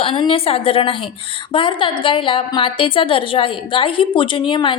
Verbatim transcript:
अनन्यसाधारण आहे. भारतात गायीला मातेचा दर्जा आहे. गाय ही पूजनीय मान